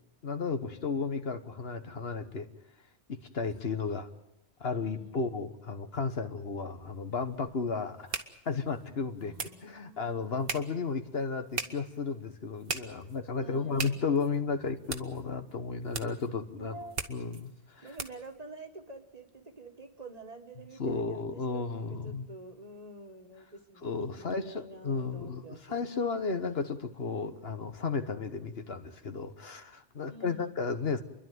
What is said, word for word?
なんとなくこう人混みからこう離れて離れていきたいというのがある一方、あの関西の方はあの万博が始まってるんで、あの万博にも行きたいなって気はするんですけど、いやなかなかあの人混みの中行くのもなと思いながらちょっとな、うん、並ばないとかって言ってたけど結構並んでるみたいな、そう、うん、ちょっとうんなんかすごいそう最初、うなと思ってん、最初はねなんかちょっとこうあの冷めた目で見てたんですけど、やっぱりなんうんかね